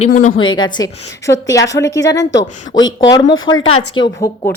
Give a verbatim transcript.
মনে হয়ে গেছে। সত্যি আসলে কি জানেন তো, ওই কর্মফলটা আজকেও ভোগ করছে।